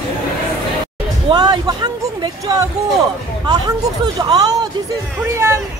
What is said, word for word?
와, 이거 한국 맥주하고 아 한국 소주. 아, this is Korean